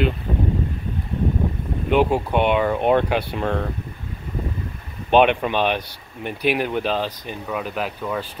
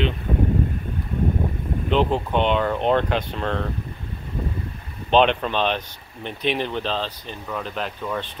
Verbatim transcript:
local car or customer bought it from us, maintained it with us, and brought it back to our store.